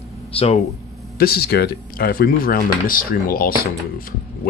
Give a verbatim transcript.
So this is good. Uh, if we move around, the mist stream will also move